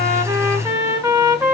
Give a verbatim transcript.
(no speech)